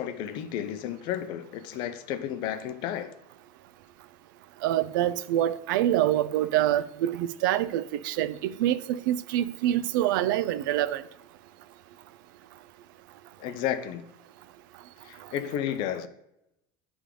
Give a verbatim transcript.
historical detail is incredible. It's like stepping back in time. Uh, that's what I love about uh, good historical fiction. It makes a history feel so alive and relevant. Exactly. It really does.